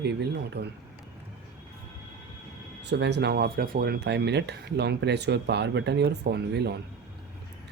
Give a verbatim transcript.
we will not on. So friends, now after four and five minutes, long press your power button, your phone will on.